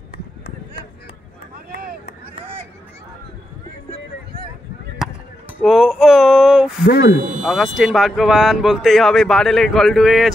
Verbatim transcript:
ও ও Augustine ভাগ্যবান বলতেই হবে, বারেলে গোল ঢুকে গেছে।